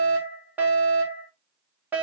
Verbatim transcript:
(no speech)